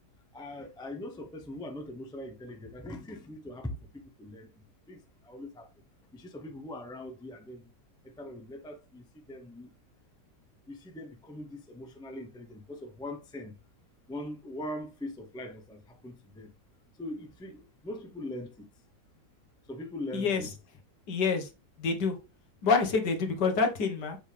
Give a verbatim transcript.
I, I know some person who are not emotionally intelligent. I think things need to happen for people to learn. Things always happen. You see some people who are rowdy and then later on, later you see them you see them becoming this emotionally intelligent because of one thing, one one phase of life that has happened to them. So it's re- most people learnt it. Some people learnt it. Yes, yes, they do. But I say they do because that thing, man.